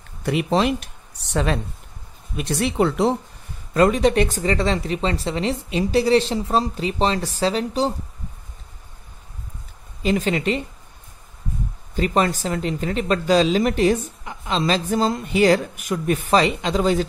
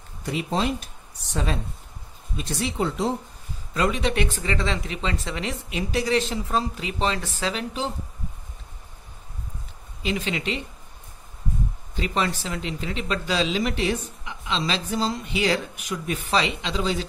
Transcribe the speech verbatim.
three point seven, which is equal to probability that x greater than three point seven is integration from three point seven to infinity, three point seven to infinity, but the limit is a maximum here should be five, otherwise it